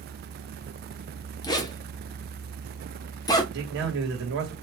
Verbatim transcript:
Dick now knew that the North